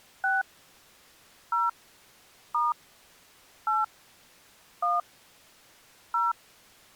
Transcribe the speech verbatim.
(no speech)